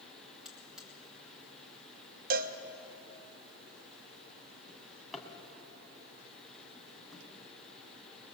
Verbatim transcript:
(no speech)